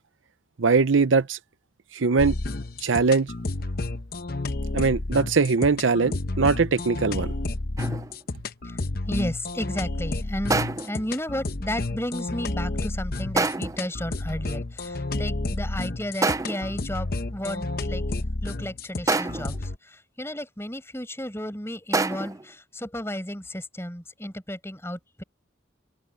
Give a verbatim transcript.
widely. That's human challenge. I mean, that's a human challenge, not a technical one. Yes, exactly. And and you know what? That brings me back to something that we touched on earlier. Like the idea that A I job won't like look like traditional jobs. You know, like many future role may involve supervising systems, interpreting output